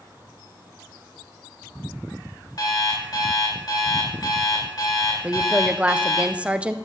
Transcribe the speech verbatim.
Will you fill your glass again, Sergeant?